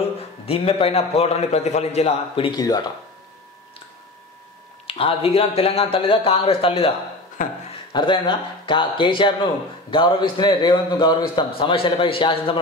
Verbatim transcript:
దిమ్మె పైన పోరాటాన్ని ప్రతిఫలించిన పిడికిళ్ళు అట. ఆ విగ్రహం తెలంగాణ తల్లిదా కాంగ్రెస్ తల్లిదా అర్థమైందా? కా కేసీఆర్ను గౌరవిస్తూనే రేవంత్ను గౌరవిస్తాం. సమస్యలపై శాసనసభ